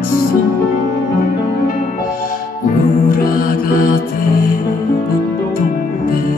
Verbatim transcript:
우라가 되는